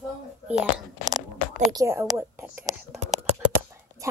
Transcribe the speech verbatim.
Yeah, like you're a woodpecker.